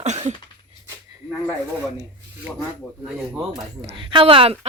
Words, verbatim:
นั่งได้บ่วันนี้บ่ฮักบ่ทุกอย่างห้องใบข้างหลังถ้าว่า